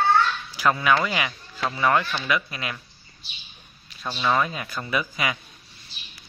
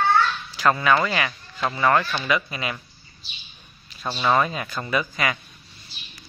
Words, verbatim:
Không nói nha, không nói không đứt nha anh em. Không nói nha, không đứt ha.